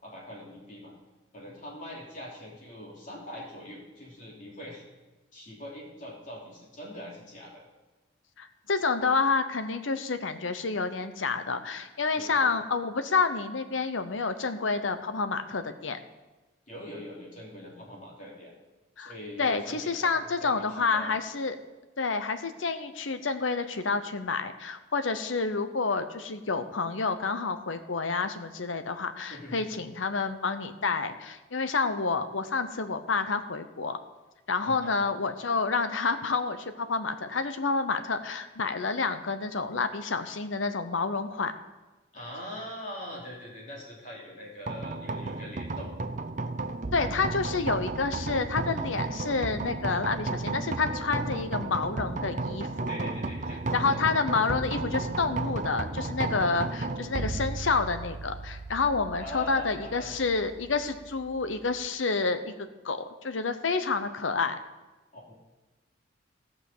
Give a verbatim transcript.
八百块人民币嘛，可能他卖的价钱就三百左右，就是你会奇怪，诶，到到底是真的还是假的？这种的话，肯定就是感觉是有点假的，因为像呃，我不知道你那边有没有正规的泡泡玛特的店。有有有有正规的泡泡玛特店，所以有对，其实像这种的话，还是对，还是建议去正规的渠道去买，或者是如果就是有朋友刚好回国呀什么之类的话，可以请他们帮你带。因为像我，我上次我爸他回国，然后呢，我就让他帮我去泡泡玛特，他就去泡泡玛特买了两个那种蜡笔小新的那种毛绒款。啊，对对对，那时他有那个有有一个联动。对，他就是有一个是他的脸是那个蜡笔小新，但是他穿着一个毛绒的衣服，对对对对，这样然后他的毛绒的衣服就是动物的，就是那个就是那个生肖的那个。然后我们抽到的一个是一个是猪，一个是一个狗，就觉得非常的可爱。哦，